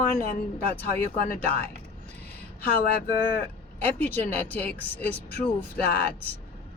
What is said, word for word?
and that's how you're going to die. However, epigenetics is proof that